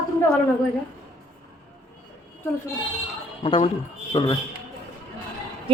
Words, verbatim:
বাথরুমটা ভালো না গো, চলো চলো মোটামুটি চলবে।